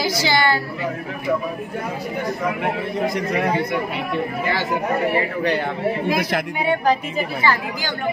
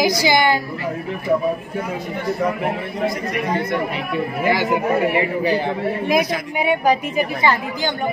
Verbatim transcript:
Thank you. मेरे भतीजे की शादी थी हम लोग